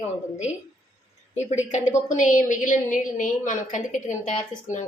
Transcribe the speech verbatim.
ఉంటుంది. ఇప్పుడు ఈ కందిపప్పుని మిగిలిన నీళ్ళని మనం కందికెట్టుకుని తయారు చేసుకున్నాం